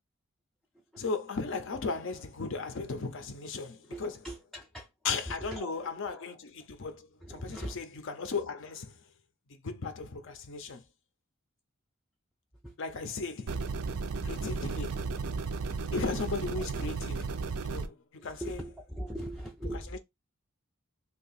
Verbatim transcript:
So I feel like how to harness the good aspect of procrastination because I don't know. I'm not going to it, but some persons will say you can also harness the good part of procrastination. Like I said, creative delay. If you're somebody who is creative, you know, you can say procrastination